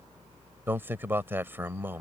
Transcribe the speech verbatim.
Don't think about that for a moment.